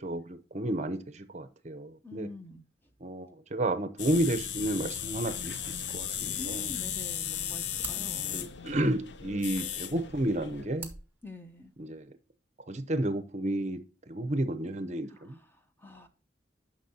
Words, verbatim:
그쵸. 그리고 고민 많이 되실 것 같아요. 근데 음. 어 제가 아마 도움이 될 수 있는 말씀 하나 드릴 수 있을 것 같은데요. 네네. 뭐가 있을까요? 그 이 배고픔이라는 게 네. 인제 거짓된 배고픔이 대부분이거든요, 현대인들은. 아